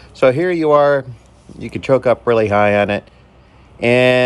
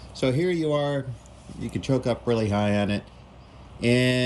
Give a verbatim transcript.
So here you are. You can choke up really high on it. And